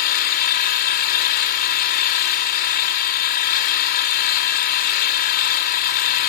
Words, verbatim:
(no speech)